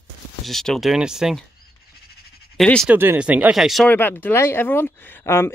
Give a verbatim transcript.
Is it still doing its thing? It is still doing its thing. Okay, sorry about the delay, everyone. Um,